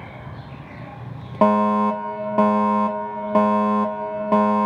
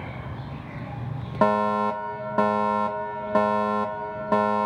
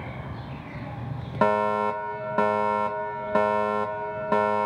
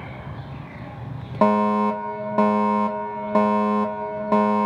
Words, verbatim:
(no speech)